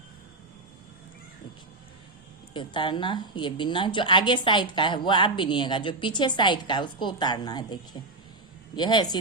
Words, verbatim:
ये उतारना, ये बिनना। जो आगे साइड का है वो आप बिनिएगा, जो पीछे साइड का है उसको उतारना है। देखिए ये है